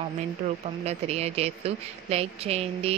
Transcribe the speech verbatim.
Comment రూపంలో తెలియజేస్తూ like చేయండి.